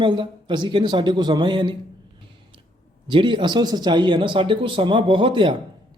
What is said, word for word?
ਮਿਲਦਾ। ਅਸੀਂ ਕਹਿੰਦੇ ਸਾਡੇ ਕੋਲ ਸਮਾਂ ਹੀ ਹੈ ਨਹੀਂ। ਜਿਹੜੀ ਅਸਲ ਸੱਚਾਈ ਹੈ ਨਾ, ਸਾਡੇ ਕੋਲ ਸਮਾਂ ਬਹੁਤ ਆ,